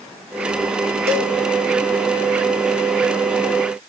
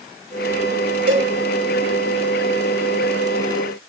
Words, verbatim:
(no speech)